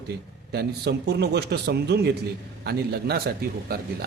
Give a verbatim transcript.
त्यांनी संपूर्ण गोष्ट समजून घेतली आणि लग्नासाठी होकार दिला.